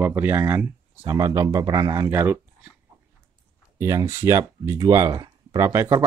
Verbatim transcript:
domba periangan sama domba peranaan Garut yang siap dijual. Berapa ekor, Pak?